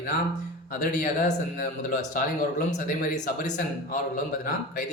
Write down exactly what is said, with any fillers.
அதிரடியாக முதல்வர் ஸ்டாலின் அவர்களும் அதே மாதிரி சபரிசன் அவர்களும் பார்த்தீங்கன்னா கைது